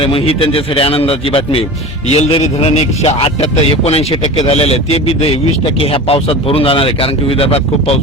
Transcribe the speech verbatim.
मग ही त्यांच्यासाठी आनंदाची बातमी. येलदरी धरण एकशे अठ्ठ्याहत्तर एकोणऐंशी टक्के झालेले आहे, ते बी वीस टक्के ह्या पावसात भरून जाणार आहे, कारण की विदर्भात खूप पाऊस